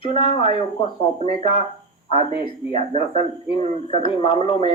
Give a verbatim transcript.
चुनाव आयोग को सौंपने का आदेश दिया। दरअसल इन सभी मामलों में